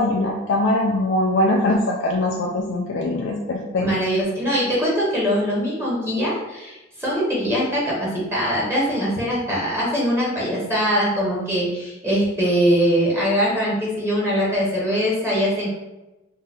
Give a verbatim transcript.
Y la cámara muy buena para sacar unas fotos increíbles, perfecto. Maravilloso. Y no, y te cuento que los los mismos guías son gente que ya está capacitada, te hacen hacer hasta hacen unas payasadas como que, este, agarran, qué sé yo, una lata de cerveza y hacen